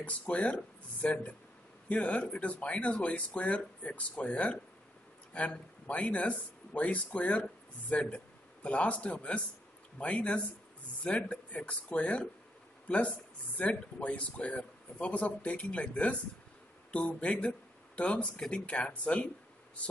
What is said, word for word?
x square z. Here it is minus y square x square and minus y square z. The last term is minus zx square plus zy square. The purpose of taking like this, to make the terms getting cancelled.